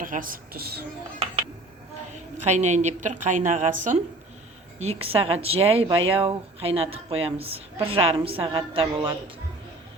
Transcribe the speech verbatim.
қасық тұз. Қайнайын деп тұр, қайнағасын. екі сағат жай баяу қайнатып қоямыз. бір жарым сағатта болады.